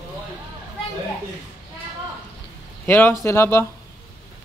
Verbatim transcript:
Here, still have a